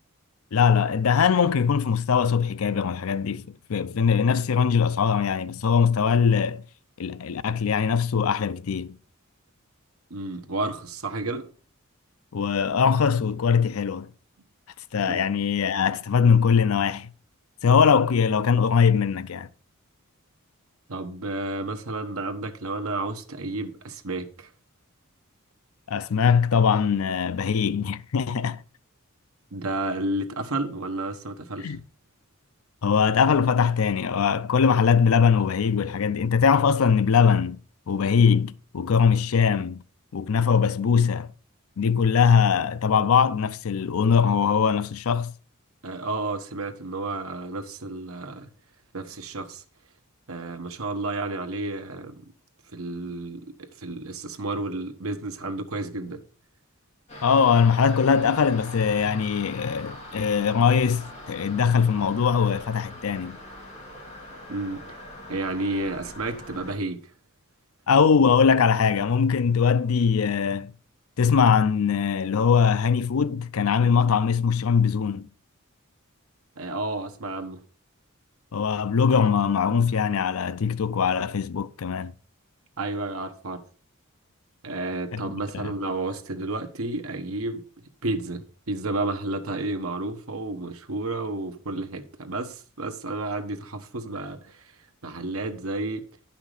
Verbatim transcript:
لا لا، الدهان ممكن يكون في مستوى صبحي كابر والحاجات دي، في, في, في نفس رينج الاسعار يعني، بس هو مستوى ال- ال- الاكل يعني نفسه احلى بكتير. امم وارخص صح كده؟ وارخص والكواليتي حلوه. هتست... يعني هتستفاد من كل النواحي، سواء لو لو كان قريب منك يعني. طب آه، مثلا عندك لو انا عاوزت اجيب اسماك. اسماك طبعا، آه، بهيج. ده اللي اتقفل ولا لسه ما اتقفلش؟ هو اتقفل وفتح تاني، هو كل محلات بلبن وبهيج والحاجات دي. انت تعرف اصلا ان بلبن وبهيج وكرم الشام وكنافة وبسبوسة دي كلها تبع بعض، نفس الاونر، هو هو نفس الشخص. اه آه، سمعت ان هو نفس ال نفس الشخص. آه ما شاء الله يعني عليه. آه في ال في الاستثمار والبيزنس عنده كويس جدا. اه المحلات كلها اتقفلت، بس يعني آه، آه، الرئيس اتدخل في الموضوع وفتح التاني. مم. يعني اسماك تبقى بهيج. او اقول لك على حاجة ممكن تودي، آه، تسمع عن آه، اللي هو هاني فود، كان عامل مطعم اسمه شيران بزون. اه آه، اسمع عنه. هو بلوجر م- معروف يعني على تيك توك وعلى فيسبوك كمان. ايوه أيوة، عارف عارف. آه طب مثلا لو عوزت دلوقتي اجيب بيتزا. بيتزا بقى محلاتها ايه معروفة ومشهورة وفي كل حتة، بس بس انا عندي تحفظ بقى محلات زي